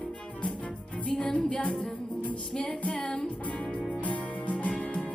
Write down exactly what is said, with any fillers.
winem, wiatrem, śmiechem.